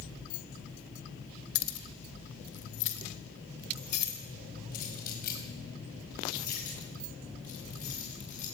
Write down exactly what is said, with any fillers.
(no speech)